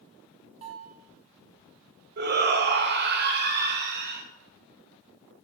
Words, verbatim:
(no speech)